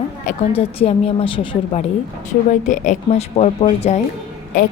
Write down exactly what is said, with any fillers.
এখন যাচ্ছি আমি আমার শ্বশুর বাড়ি। শ্বশুর বাড়িতে এক মাস পর পর যাই। এক